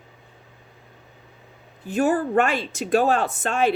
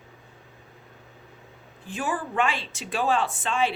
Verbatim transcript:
your right to go outside